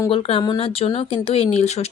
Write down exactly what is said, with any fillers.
মঙ্গল কামনার জন্য কিন্তু এই নীল ষষ্ঠী